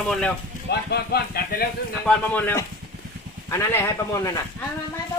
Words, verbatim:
ประมวลเร็วก้อนก้อนก้อนจัดไปแล้วซึ่งก้อนประมวลเร็วอันนั้นแหละให้ประมวลนั่นน่ะ